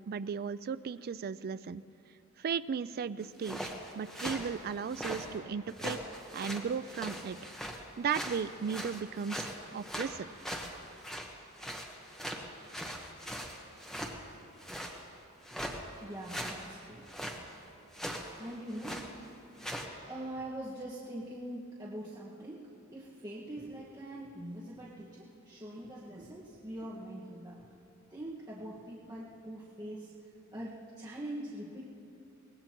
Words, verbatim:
but they also teaches us lesson. Fate may set the stage, but free will allows us to interpret and grow from it. That way, neither becomes oppressive. Yeah, that's true. And you know, uh, I was just thinking about something. If fate is like an invisible teacher showing us lessons we are meant to learn, think about people who face a challenge repeat